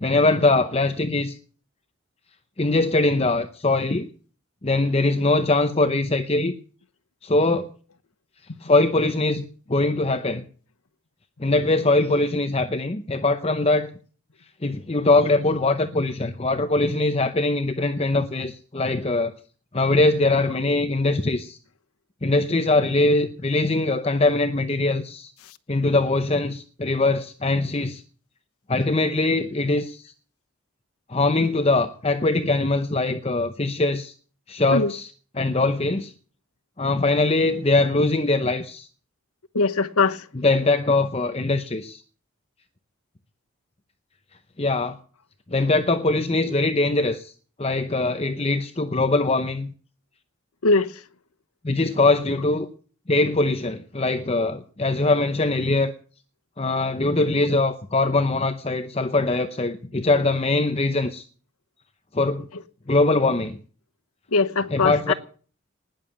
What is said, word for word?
whenever the plastic is ingested in the soil, then there is no chance for recycle. So soil pollution is going to happen. In that way, soil pollution is happening. Apart from that, if you talked about water pollution, water pollution is happening in different kind of ways. Like uh, nowadays, there are many industries. Industries are rele- releasing uh, contaminant materials into the oceans, rivers, and seas. Ultimately, it is harming to the aquatic animals like uh, fishes, sharks, and dolphins. Uh, finally, they are losing their lives. Yes, of course. The impact of uh, industries. Yeah, the impact of pollution is very dangerous. Like uh, it leads to global warming, Yes. which is caused due to air pollution. Like uh, as you have mentioned earlier, uh, due to release of carbon monoxide, sulfur dioxide, which are the main reasons for global warming. Yes, of course. Apart from